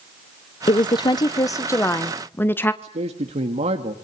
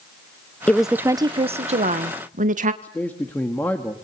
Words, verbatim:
It was the twenty-first of July when the tragedy between Marble